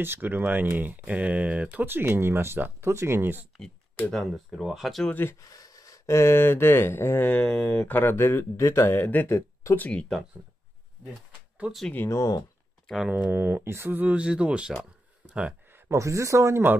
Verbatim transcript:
来る前に、えー、栃木にいました。栃木に行ってたんですけど、八王子、えー、で、えー、から出る、出た、出て、栃木行ったんですね。で、栃木の、あのー、いすゞ自動車。はい。まあ、藤沢にもある